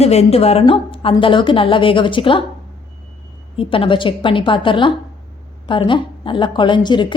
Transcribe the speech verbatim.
வெந்து வரணும், அந்த அளவுக்கு நல்லா வேக வச்சுக்கலாம். இப்போ நம்ம செக் பண்ணி பார்த்துடலாம். பாருங்கள், நல்லா குழஞ்சிருக்கு.